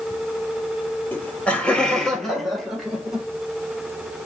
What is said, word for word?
(no speech)